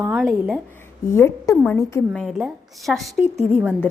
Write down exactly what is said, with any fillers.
காலையில் எட்டு மணிக்கு மேலே சஷ்டி திதி வந்துடுது.